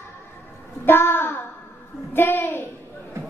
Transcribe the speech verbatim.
Da, de.